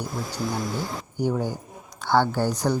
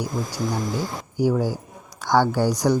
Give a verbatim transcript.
వచ్చిందండి. ఈవిడ ఆ గైసల్